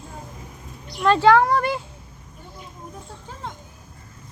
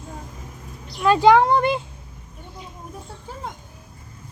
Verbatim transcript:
मैं जाऊँ अभी।